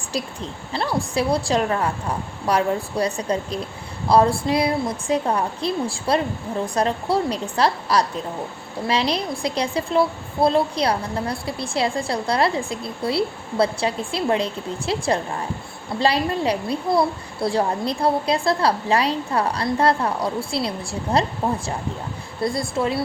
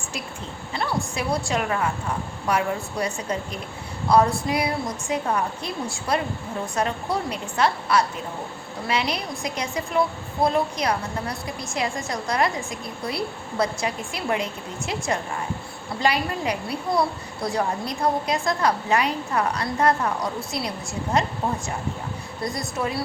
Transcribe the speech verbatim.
Stick थी, है ना, उससे वो चल रहा था बार बार उसको ऐसे करके, और उसने मुझसे कहा कि मुझ पर भरोसा रखो, मेरे साथ आते रहो। तो मैंने उसे कैसे फ्लो फॉलो किया, मतलब मैं उसके पीछे ऐसे चलता रहा जैसे कि कोई बच्चा किसी बड़े के पीछे चल रहा है। Blind man led me home, तो जो आदमी था वो कैसा था, ब्लाइंड था, अंधा था, और उसी ने मुझे घर पहुंचा दिया। तो इस स्टोरी में